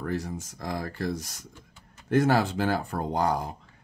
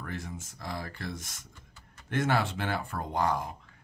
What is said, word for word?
reasons, because uh, these knives have been out for a while,